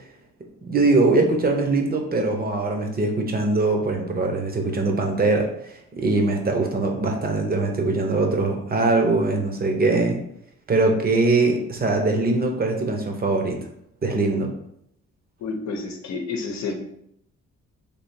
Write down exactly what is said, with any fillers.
Yo digo, voy a escucharme Slipknot, pero jo, ahora me estoy escuchando, por ejemplo, ahora me estoy escuchando Pantera y me está gustando bastante, entonces me estoy escuchando otros álbumes, no sé qué. Pero qué, o sea, de Slipknot, ¿cuál es tu canción favorita? De Slipknot. Uy, pues es que ese es el